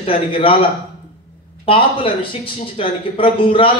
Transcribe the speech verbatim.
రాలా, పాపులను శిక్షించడానికి ప్రభు రాలేదు.